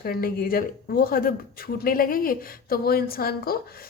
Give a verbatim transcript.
करने की, जब वो आदत छूटने लगेगी तो वो इंसान को